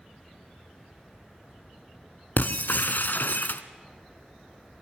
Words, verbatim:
(no speech)